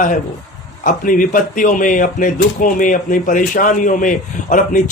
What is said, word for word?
है वो अपनी विपत्तियों में, अपने दुखों में, अपनी परेशानियों में और अपनी